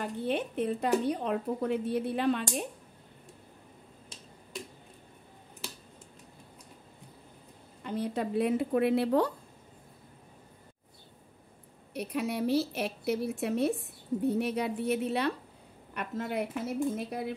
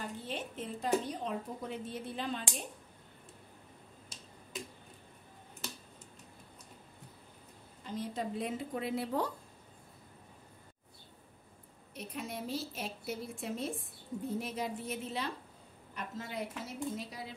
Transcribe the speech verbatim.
লাগিয়ে তেলটা আমি অল্প করে দিয়ে দিলাম আগে। আমি এটা ব্লেন্ড করে নেব। এখানে আমি এক টেবিল চামচ ভিনেগার দিয়ে দিলাম। আপনারা এখানে ভিনেগারের